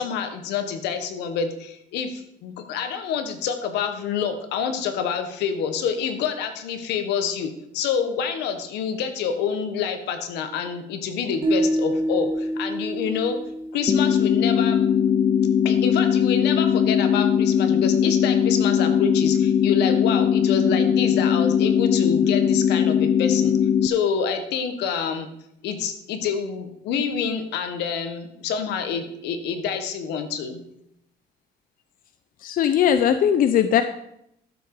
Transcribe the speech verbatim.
somehow it's not a dicey one, but if I don't want to talk about luck, I want to talk about favor. So if God actually favors you, so why not you get your own life partner and it will be the best of all. And you you know Christmas will never, in fact you will never forget about Christmas, because each time Christmas approaches you like, wow, it was like this that I was able to get this kind of a person. So I think um it's it's a win-win, and um, somehow a, a, a dicey one too. So yes, I think it's a